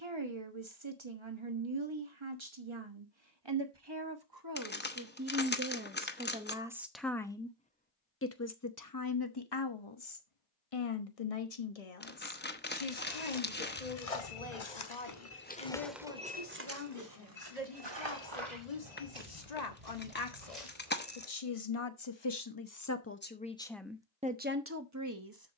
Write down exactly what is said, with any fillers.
carrier was sitting on her newly hatched young, and the pair of crows were feeding theirs for the last time. It was the time of the owls and the nightingales. He was trying to get hold of his leg or body, and therefore two surrounded him so that he flaps like a loose piece of strap on an axle. But she is not sufficiently supple to reach him. A gentle breeze